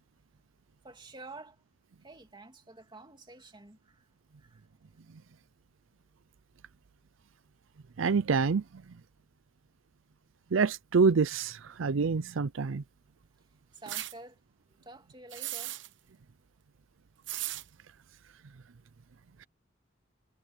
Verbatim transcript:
For sure. Hey, thanks for the conversation. Anytime. Let's do this again sometime. Sounds good. Talk to you later.